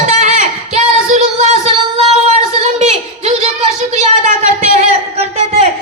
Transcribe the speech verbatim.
है। क्या रसूलुल्लाह सल्लल्लाहु अलैहि वसल्लम भी झुक झुक कर शुक्रिया अदा करते हैं करते थे।